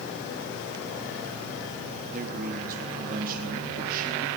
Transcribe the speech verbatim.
Their greetings were conventional, but she